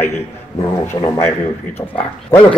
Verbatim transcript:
non sono mai riuscito a fare. Quello che